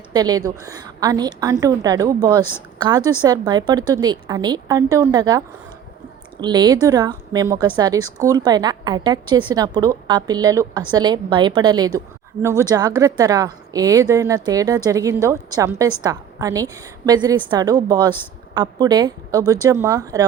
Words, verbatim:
తెలియదు అని అంటూ ఉంటాడు బాస్. కాదు సార్ భయపడుతుంది అని అంటూ ఉండగా, లేదురా మేము ఒకసారి స్కూల్ పైన అటాక్ చేసినప్పుడు ఆ పిల్లలు అసలే భయపడలేదు, నువ్వు జాగ్రత్తరా, ఏదైనా తేడా జరిగిందో చంపేస్తా అని బెదిరిస్తాడు బాస్. అప్పుడే బుజ్జమ్మ